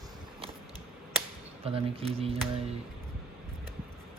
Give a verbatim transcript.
ਪਤਾ ਨਹੀਂ ਕੀ ਚੀਜ਼ ਹੈ।